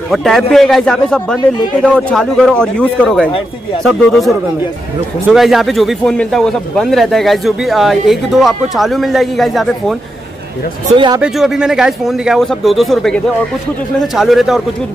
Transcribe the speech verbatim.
और टैब भी है गाइस, यहाँ पे सब बंद है, लेके जाओ, चालू करो और यूज करो गाइस, सब दो दो सौ रुपए में। सो गाइस यहाँ पे जो भी फोन मिलता है वो सब बंद रहता है गाइस, जो भी आ, एक दो आपको चालू मिल जाएगी गाइस यहाँ पे फोन। सो so, यहाँ पे जो अभी मैंने गाइस फोन दिखाया वो सब दो दो सौ रुपए के थे, और कुछ कुछ उसमें से चालू रहता है और कुछ कुछ